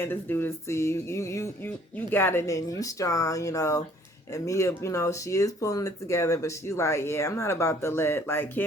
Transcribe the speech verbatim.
Candace do this to you. You you you you got it in. You strong, you know. And Mia, you know, she is pulling it together, but she's like, yeah, I'm not about to let like.